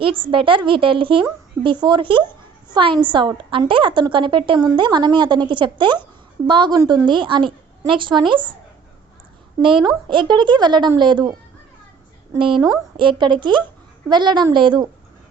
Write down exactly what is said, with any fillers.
It's better we tell him before he finds out. అంటే అతను కనిపెట్టే ముందే మనమే అతనికి చెప్తే బాగుంటుంది అని. నెక్స్ట్ వన్ ఈజ్ నేను ఎక్కడికి వెళ్ళడం లేదు. నేను ఎక్కడికి వెళ్ళడం లేదు.